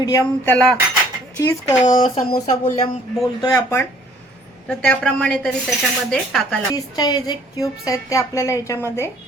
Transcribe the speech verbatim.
Medium त्याला चीज समोसा बोलल्या बोलतोय आपण, तर त्याप्रमाणे तरी त्याच्यामध्ये टाकायला. चीजचे हे जे क्यूब्स आहेत ते आपल्याला याच्यामध्ये